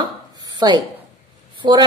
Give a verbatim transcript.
five. four